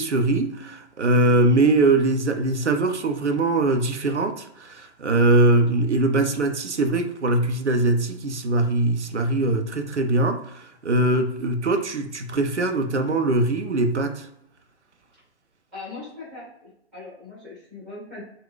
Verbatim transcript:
ce riz, euh, mais euh, les, les saveurs sont vraiment euh, différentes. Euh, et le basmati, c'est vrai que pour la cuisine asiatique, il se marie, il se marie euh, très très bien. Euh, toi, tu, tu préfères notamment le riz ou les pâtes? Ah, moi, je préfère. Alors, moi, je, je suis une grande fan